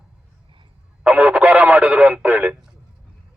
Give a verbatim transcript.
ನಮ್ಮ ಉಪಕಾರ ಮಾಡಿದ್ರು ಅಂತೇಳಿ.